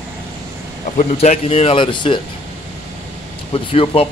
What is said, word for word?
I put a new tank in, I let it sit. Put the fuel pump